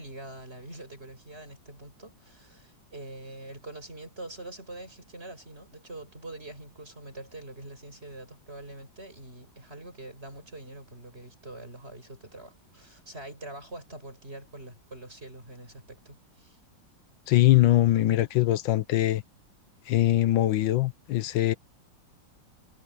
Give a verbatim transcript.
ligada a la bibliotecología en este punto. Eh, el conocimiento solo se puede gestionar así, ¿no? De hecho, tú podrías incluso meterte en lo que es la ciencia de datos probablemente, y es algo que da mucho dinero por lo que he visto en los avisos de trabajo. O sea, hay trabajo hasta por tirar por, las, por los cielos en ese aspecto. Sí, no, mi- mira que es bastante eh, movido ese,